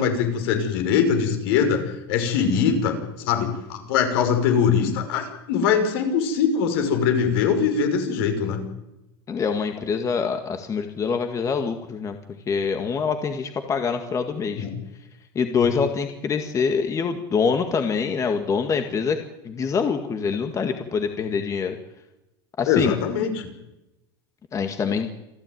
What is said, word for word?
vai dizer que você é de direita, de esquerda, é xiita, sabe? Apoia a causa terrorista. Ah, não vai ser impossível você sobreviver ou viver desse jeito, né? É, uma empresa, acima de tudo, ela vai visar lucros, né? Porque, um, ela tem gente para pagar no final do mês. E dois, ela tem que crescer. E o dono também, né? O dono da empresa visa lucros. Ele não tá ali para poder perder dinheiro. Assim, exatamente. A gente também